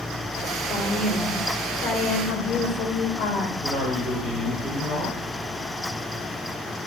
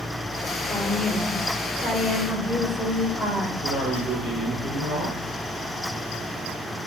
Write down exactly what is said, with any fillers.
Diana, beautiful you are.